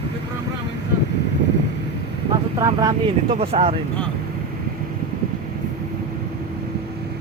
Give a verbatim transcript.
Masuk tram-ram ini tuh besar ini. Ah.